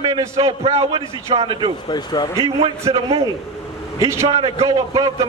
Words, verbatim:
Man is so proud. What is he trying to do? Space travel. He went to the moon. He's trying to go above the